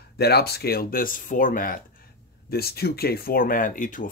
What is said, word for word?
that upscaled this format, this two K format, into a